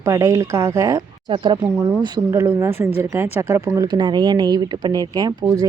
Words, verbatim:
படையலுக்காக சக்கரை பொங்கலும் சுண்டலும் தான் செஞ்சுருக்கேன். சக்கரை பொங்கலுக்கு நிறைய நெய் விட்டு பண்ணியிருக்கேன். பூஜை